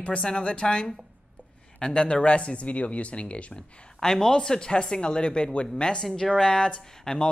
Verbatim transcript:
percent of the time. And then the rest is video views and engagement. I'm also testing a little bit with Messenger ads. I'm also